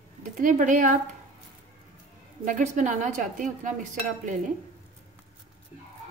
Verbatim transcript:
जितने बड़े आप नगेट्स बनाना चाहते हैं उतना मिक्सचर आप ले लें।